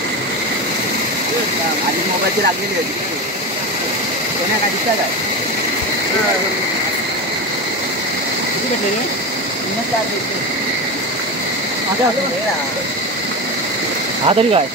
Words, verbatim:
आधी मोबाईलची लागलेली होती कोण्या काय दिसता काय किती भेटलेली तीनच चार भेटले हा तरी काय